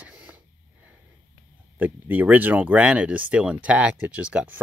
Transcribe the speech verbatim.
The, the original granite is still intact. It just got